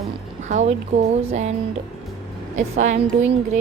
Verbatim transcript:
how it goes, and if I am doing great